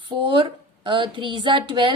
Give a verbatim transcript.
four uh, threes are twelve.